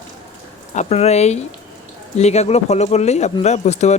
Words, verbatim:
আপনারা এই লেখাগুলো ফলো করলেই আপনারা বুঝতে পারবেন।